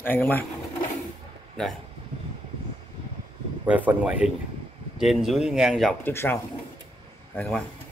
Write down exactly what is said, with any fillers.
Đây các bạn, đây về phần ngoại hình trên dưới ngang dọc trước sau đây các bạn.